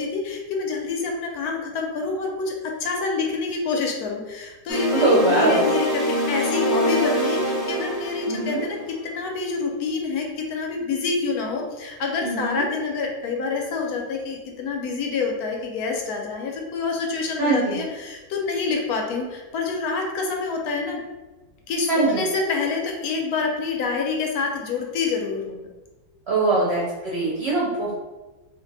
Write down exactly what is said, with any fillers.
थी कि मैं जल्दी से अपना काम खत्म करूं और कुछ अच्छा सा लिखने की कोशिश करूं। तो ये ओह वाओ! ऐसी हॉबी बन गई कि मैं मेरी जो कहते हैं ना कितना भी जो रूटीन है, कितना भी बिजी क्यों ना हो, अगर हुँ, सारा हुँ। दिन अगर कई बार ऐसा हो जाता है कि इतना बिजी डे होता है कि गेस्ट आ जाए या फिर कोई और सिचुएशन हो हाँ जाती जी। है, तो नहीं लिख पाती हूँ। पर जो रात का समय होता है ना कि हाँ सोने जी। से पहले तो एक बार अपनी डायरी के साथ जुड़ती जरूर हूँ। Oh wow! That's great. ये ना